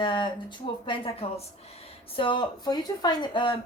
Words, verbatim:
uh, the Two of Pentacles. So for you to find uh,